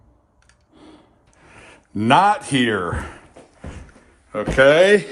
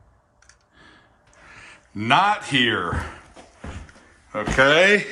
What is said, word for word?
Not here. Okay.